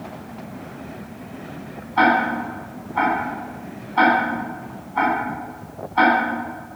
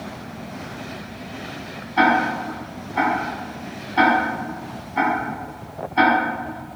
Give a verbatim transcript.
(no speech)